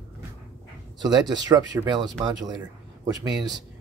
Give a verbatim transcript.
So that disrupts your balanced modulator, which means